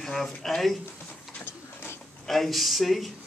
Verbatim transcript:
have A, A C,